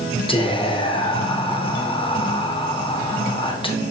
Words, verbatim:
Der